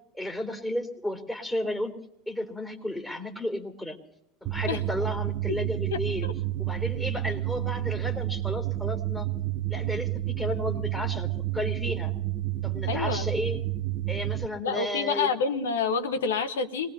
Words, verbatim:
الغدا خلص وارتاح شويه، بعدين اقول ايه ده، طب انا هاكل هناكله ايه بكره، طب حاجه هطلعها من الثلاجه بالليل، وبعدين ايه بقى اللي هو بعد الغدا، مش خلاص خلصنا، لا ده لسه في كمان وجبه عشاء هتفكري فيها، طب نتعشى ايوه. ايه، إيه مثلا لا وفي بقى آه، بين وجبة العشاء دي